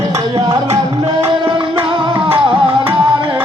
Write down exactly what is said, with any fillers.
யார்